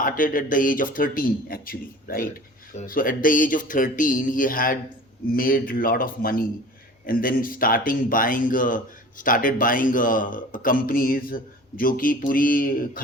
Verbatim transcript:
started at the age of thirteen actually, right? Right. So at the age of thirteen, he had made a lot of money, and then starting buying, uh, started buying uh, companies जो कि पूरी